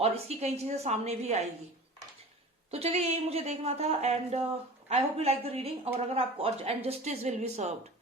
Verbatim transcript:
और इसकी कई चीजें सामने भी आएगी। तो चलिए यही मुझे देखना था, and I hope you like the reading, और अगर आपको and justice will be served.